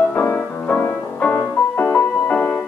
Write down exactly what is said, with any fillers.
(no speech)